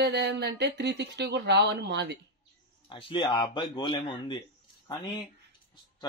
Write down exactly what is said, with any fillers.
ఏంటంటే three sixty కూడా రావని మాది. యాక్చువల్లీ ఆ అబ్బాయి గోల్ ఏమో ఉంది, కానీ